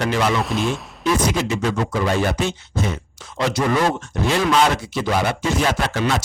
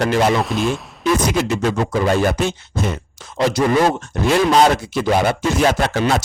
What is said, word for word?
करने वालों के लिए एसी के डिब्बे बुक करवाए जाते हैं। और जो लोग रेल मार्ग के द्वारा तीर्थ यात्रा करना